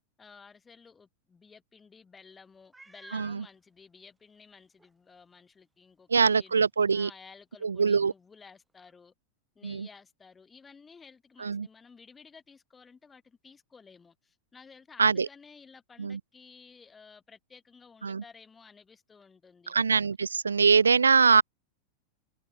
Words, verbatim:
ఆహ్, అరిసెలు బియ్యపిండి, బెల్లము, బెల్లము ఆ! మంచిది. బియ్యపిండి మంచిది ఆహ్, మనుషులకి. ఇంకొకటి యాలకుల పొడి, ఆ! యాలకుల పొడి, నువ్వులు. నువ్వులేస్తారు, హ్మ్. నెయ్యేస్తారు. ఇవన్నీ హెల్త్‌కి హ్మ్. మంచిది. మనం విడివిడిగా తీసుకోవాలంటే వాటిని తీసుకోలేము. నాకు తెలిసి అదే. అందుకనే ఇలా హ్మ్. పండక్కి ఆహ్, ప్రత్యేకంగా ఆ! వండుతారేమో అనిపిస్తూ ఉంటుంది. అని అనిపిస్తుంది. ఏదైనా